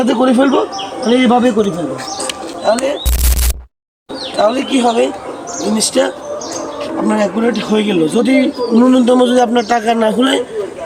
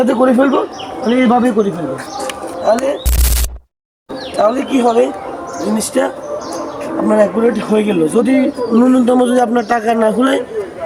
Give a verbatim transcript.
সাথে করে ফেলবো, মানে এইভাবে করে ফেলবো, তাহলে তাহলে কি হবে জিনিসটা আপনার অ্যাকুরেট হয়ে গেল। যদি ন্যূনতম যদি আপনার টাকা না খুলে